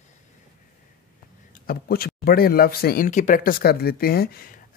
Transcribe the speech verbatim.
अब कुछ बड़े लफ्ज़ हैं, इनकी प्रैक्टिस कर लेते हैं।